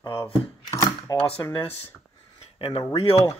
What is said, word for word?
of awesomeness. And the real